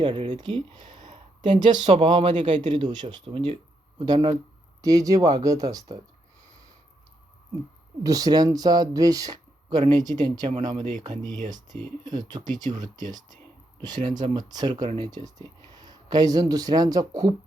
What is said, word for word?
आढळलेत की त्यांच्या स्वभावामध्ये काहीतरी दोष असतो. म्हणजे उदाहरणार्थ ते जे वागत असतात, दुसऱ्यांचा द्वेष करण्याची त्यांच्या मनामध्ये एखादी ही असते, चुकीची वृत्ती असते, दुसऱ्यांचा मत्सर करण्याची असते. काही जण दुसऱ्यांचा खूप